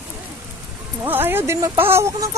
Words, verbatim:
Oh, ayaw din magpahawak ng